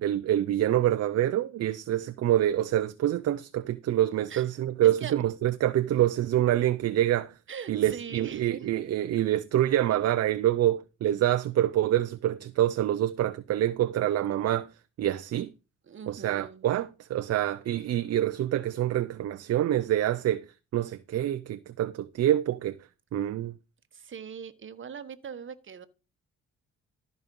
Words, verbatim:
el, el villano verdadero, y es así como de, o sea, después de tantos capítulos, me estás diciendo que Es los que, últimos tres capítulos es de un alien que llega y les y, y, sí, y- y- y destruye a Madara y luego les da superpoderes superchetados a los dos para que peleen contra la mamá y así. O sea, ujú, ¿what? O sea, y, y, y resulta que son reencarnaciones de hace no sé qué, que, que tanto tiempo, que... mm, sí, igual a mí también me quedó